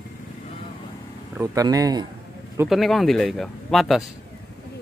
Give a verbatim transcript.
Rutene rutene kok ndi lho iki? Wates.